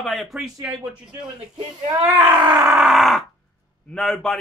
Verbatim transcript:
I appreciate what you're doing. The kids. Ah! Nobody.